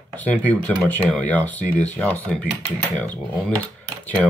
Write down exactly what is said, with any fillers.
Send people to my channel. Y'all see this. Y'all send people to your channels. Well, on this channel,